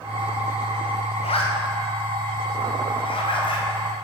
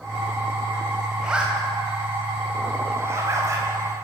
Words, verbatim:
(no speech)